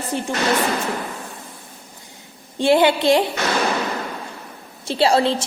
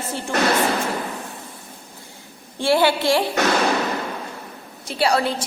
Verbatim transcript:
सी two plus सी three, ये है के, ठीक है, और नीचे